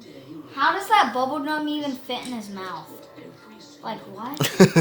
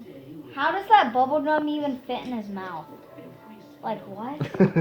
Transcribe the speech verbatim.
How does that bubble gum even fit in his mouth? Like, what?